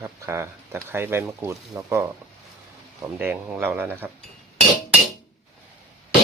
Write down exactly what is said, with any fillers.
ครับขาตะไคร้ใบมะกรูดแล้วก็หอมแดงของเราแล้วนะครับ